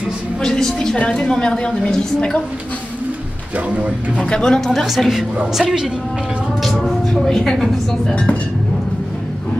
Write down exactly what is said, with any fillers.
Moi j'ai décidé qu'il fallait arrêter de m'emmerder en deux mille dix, d'accord? Donc à bon entendeur, salut. Salut j'ai dit.